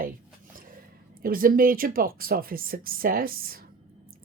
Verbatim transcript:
It was a major box office success.